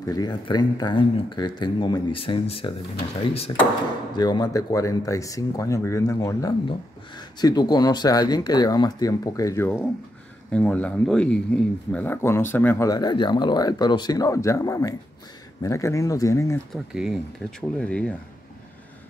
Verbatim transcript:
Diría treinta años que tengo mi licencia de bienes raíces. Llevo más de cuarenta y cinco años viviendo en Orlando. Si tú conoces a alguien que lleva más tiempo que yo en Orlando y, y ¿verdad? Conoce mejor la área, llámalo a él. Pero si no, llámame. Mira qué lindo tienen esto aquí. Qué chulería.